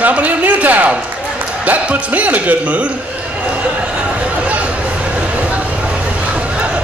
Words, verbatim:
Company of Newtown. That puts me in a good mood.